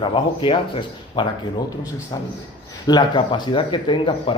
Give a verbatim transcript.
trabajo que haces para que el otro se salve, la capacidad que tengas para